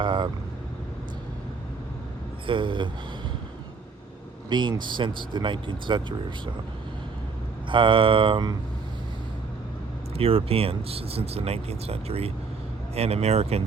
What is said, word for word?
um, uh, being since the nineteenth century or so. Um, Europeans since the nineteenth century, and Americans